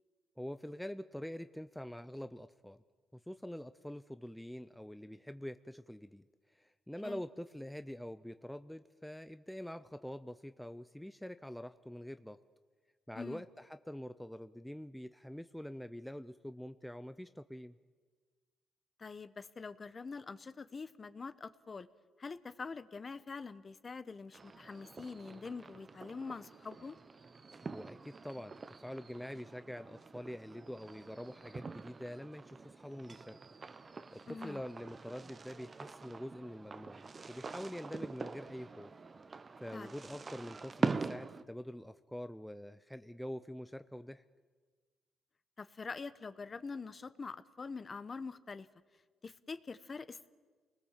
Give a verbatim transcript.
هو في الغالب الطريقة دي بتنفع مع أغلب الأطفال، خصوصًا الأطفال الفضوليين أو اللي بيحبوا يكتشفوا الجديد، إنما لو حلو. الطفل هادي أو بيتردد فابدئي معاه بخطوات بسيطة وسيبيه يشارك على راحته من غير ضغط، مع إمم. الوقت حتى المترددين بيتحمسوا لما بيلاقوا الأسلوب ممتع ومفيش تقييم. طيب بس لو جرّبنا الأنشطة دي في مجموعة أطفال، هل التفاعل الجماعي فعلًا بيساعد اللي مش متحمسين يندمجوا ويتعلموا مع صحابهم؟ هو أكيد طبعًا التفاعل الجماعي بيشجع الأطفال يقلدوا أو يجربوا حاجات جديدة لما يشوفوا صحابهم بيشاركوا. الطفل اهم. لو اللي متردد ده بيحس إنه جزء من المجموعة وبيحاول يندمج من غير أي خوف، فوجود فعلًا. أكتر من طفل بيساعد في تبادل الأفكار وخلق جو فيه مشاركة وضحك. طب في رأيك لو جرّبنا النشاط مع أطفال من أعمار مختلفة، تفتكر فرق الس